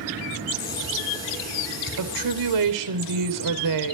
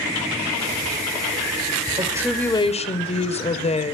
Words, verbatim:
Of tribulation these are they,